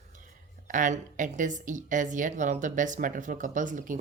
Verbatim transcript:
and it is e- as yet one of the best matter for couples looking